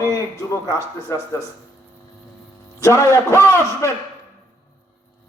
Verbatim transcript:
অনেক যুবক আসতেছে আস্তে আস্তে, যারা এখন আসবেন